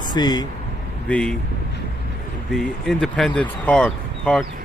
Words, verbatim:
see the the Independence Park Park